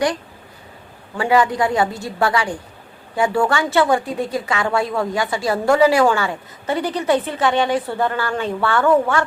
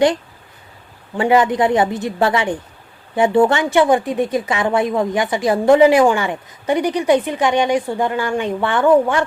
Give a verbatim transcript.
ते मंडळाधिकारी अभिजित बगाडे या दोघांच्या वरती देखील कारवाई व्हावी यासाठी आंदोलने होणार आहेत. तरी देखील तहसील कार्यालय सुधारणार नाही. वारंवार